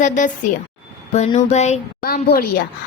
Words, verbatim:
સદસ્ય ભનુભાઈ બાંભોળિયા.